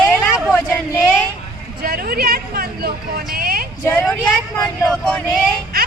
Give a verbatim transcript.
ભોજનને જરૂરિયાતમંદ લોકોને જરૂરિયાતમંદ લોકોને